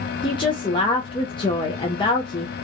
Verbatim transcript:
He just laughed with joy, and Baugi,